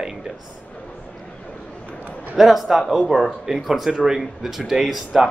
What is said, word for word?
this. Let us start over in considering the today's data.